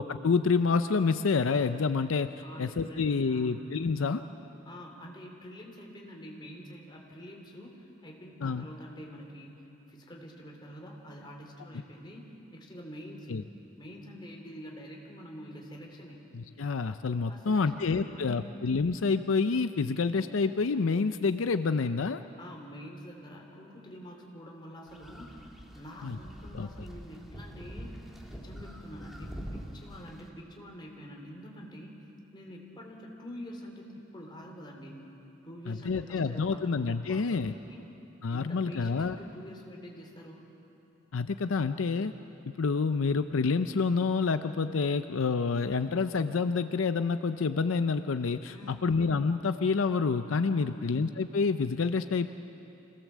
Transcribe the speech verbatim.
ఒక two three మార్క్స్‌లో miss అయ్యారా exam? అంటే ఎస్ఎస్‌సీ ప్రిలిమ్సా? ఆ! అంటే ప్రిలిమ్స్ అయిపోయిందండి. మెయిన్స్ అయిపో ఆహ్, ప్రిలిమ్స్ అయిపోయింది. ఆ! దాని తర్వాత అంటే మనకి ఫిజికల్ టెస్ట్ పెడతారు గదా! అది ఆ టెస్ట్ గూడా అయిపోయింది. నెక్స్ట్ ఇగ మెయిన్స్. ఓకే. మెయిన్స్ అంటే ఏంటిది? ఇగ డైరెక్ట్ మనము ఇక సెలక్షనే. యాహ్! అసలు ఆ మొత్తం అంటే సెలక్షన్‌లో ప ప్రిలిమ్స్ అయిపోయి, ఫిజికల్ టెస్ట్ అయిపోయి, మెయిన్స్ దగ్గర ఇబ్బందయిందా? ఆ! మెయిన్స్ దగ్గర టూ త్రీ మార్క్స్ పోవడం వల్ల అసలు నా అయ్య సొంతంగా అసలు బాబోయ్! నేను ఎట్లా అంటే నిజం చెప్తున్నానండి. పిచ్చివాళ్ళంటే పిచ్చివాడినయిపోయానండి. ఎందుకంటే నేను ఎప్పటినుంచో టూ ఇయర్స్ అంటే ఇప్పుడు కాదు కదండీ. టూ ఇయర్స్ అదే అంటే అదే ఫస్ట్ వన్ అర్థమవుతుందండి. అంటే వన్ ఇయర్‌కి ఎంత నార్మల్‌గా పేషెన్స్ ఉంటే టూ ఇయర్స్ మెయింటైన్ చేస్తారు? అదే కదా! అంటే ఇప్పుడు మీరు ప్రిలిమ్స్‌లోనో లేకపోతే ఆహ్, ఎంట్రన్స్ ఎగ్జామ్ దగ్గర ఏదన్నా కొంచెం ఇబ్బందయిందనుకోండి. హ్మ్. అప్పుడు మీరు అంత ఫీల్ అవ్వరు. కానీ మీరు ప్రిలిమ్స్ అయిపోయి, ఫిజికల్ టెస్ట్ అయిపోయి